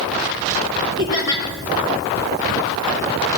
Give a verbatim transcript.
(no speech)